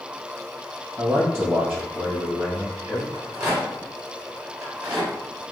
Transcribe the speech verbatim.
I like to watch it play the rain everywhere.